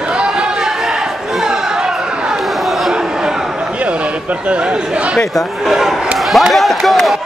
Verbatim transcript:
Chi è ora? Reperta? Aspetta. Vai Marco!